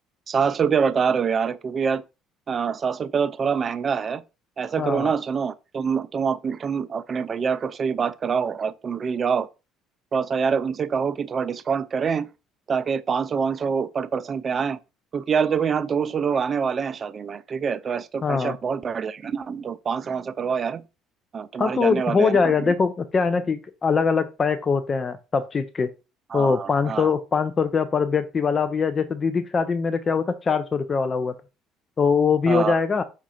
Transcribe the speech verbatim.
सात सौ रुपया बता रहे हो यार, क्योंकि यार सात सौ रुपया तो थोड़ा महंगा है। ऐसा करो ना, हाँ सुनो, तुम तुम अपने तुम अपने भैया को से ही बात कराओ और तुम भी जाओ। थोड़ा सा यार उनसे कहो कि थोड़ा डिस्काउंट करें, ताकि पाँच सौ पाँच सौ पर पर्सन पे आए। क्योंकि यार देखो, यहाँ दो सौ लोग आने वाले हैं शादी में, ठीक है, तो ऐसे तो खर्चा हाँ बहुत बढ़ जाएगा ना। तो पाँच सौ पाँच सौ करवाओ यार। हाँ, हाँ तुम्हारे तो जानने वाले हो हैं ना। जाएगा। देखो क्या है ना कि अलग अलग पैक होते हैं सब चीज के। तो हाँ पाँच सौ हाँ पाँच सौ रुपया पर व्यक्ति वाला भी है। जैसे दीदी की शादी में मेरे क्या हुआ था, चार सौ रुपया वाला हुआ था। तो वो भी हो हाँ जाएगा।